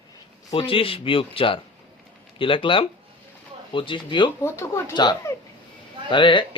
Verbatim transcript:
পঁচিশ বিয়োগ চার কি লিখলাম পঁচিশ বিয়োগ চার তাহলে